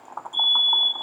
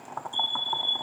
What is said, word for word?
(no speech)